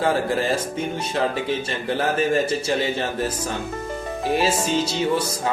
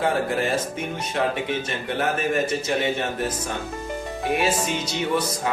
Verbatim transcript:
ਘਰ ਗ੍ਰਹਿਸਤੀ ਨੂੰ ਛੱਡ ਕੇ ਜੰਗਲਾਂ ਦੇ ਵਿੱਚ ਚਲੇ ਜਾਂਦੇ ਸਨ। ਇਹ ਸੀ ਜੀ ਉਹ